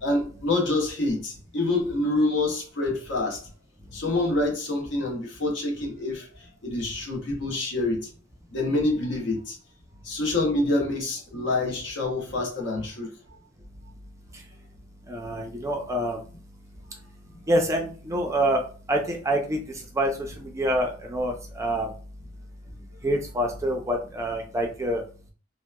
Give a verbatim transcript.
And not just hate, even rumors spread fast. Someone writes something, and before checking if it is true, people share it. Then many believe it. Social media makes lies travel faster than truth. Uh, you know, uh, yes, and you know, uh, I think I agree. This is why social media, you know, uh, hates faster. What uh, like. Uh,